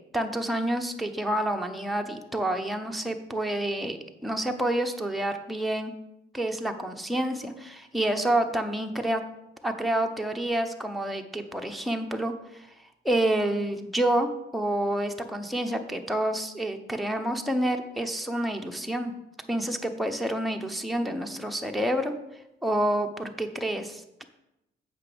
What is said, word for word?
tantos años que lleva la humanidad y todavía no se puede, no se ha podido estudiar bien qué es la conciencia. Y eso también crea, ha creado teorías como de que, por ejemplo, el yo o esta conciencia que todos eh, creemos tener es una ilusión. ¿Tú piensas que puede ser una ilusión de nuestro cerebro o por qué crees?